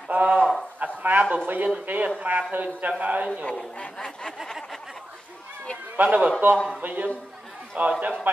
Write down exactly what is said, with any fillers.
Ờ, à ma bùm biên cái ma thư chân ấy nhủ. Bắt đầu bật to biên. Rồi chắc